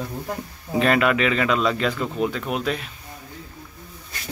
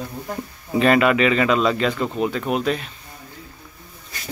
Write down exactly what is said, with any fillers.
घंटा डेढ़ घंटा लग गया इसको खोलते खोलते।